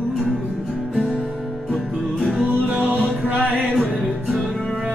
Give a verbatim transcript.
But the little dog cried when it turned around.